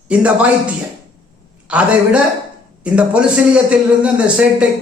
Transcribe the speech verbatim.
இந்த வைத்தியர். அதை விட இந்த பொலிஸ் நிலையத்தில் இருந்த அந்த சேட்டை